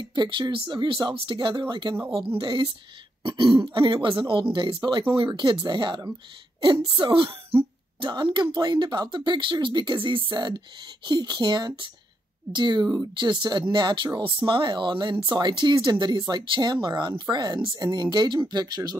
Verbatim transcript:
pictures of yourselves together like in the olden days. I mean, it wasn't olden days, but like when we were kids, they had them. And so Don complained about the pictures because he said he can't do just a natural smile. And then so I teased him that he's like Chandler on Friends, and the engagement pictures was